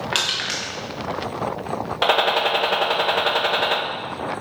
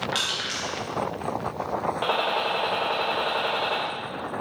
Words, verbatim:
(no speech)